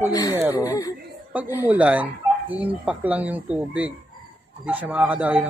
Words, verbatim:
Yung yero, pag umulan, i-impact lang yung tubig. Hindi siya makakadahil ng